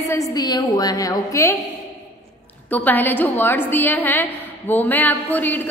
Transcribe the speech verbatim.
दिए हुए हैं। ओके, तो पहले जो वर्ड्स दिए हैं वो मैं आपको रीड